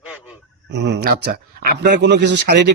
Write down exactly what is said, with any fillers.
আচ্ছা, আপনার কোনো কিছু শারীরিক